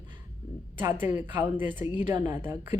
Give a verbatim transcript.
자들 가운데서 일어나다 그